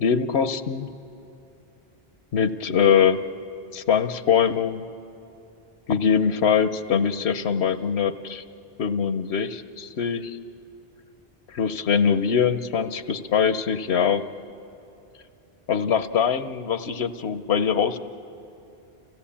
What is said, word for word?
Nebenkosten mit äh, Zwangsräumung gegebenenfalls, dann bist du ja schon bei hundertfünfundsechzig plus Renovieren zwanzig bis dreißig, ja. Also nach deinen, was ich jetzt so bei dir raus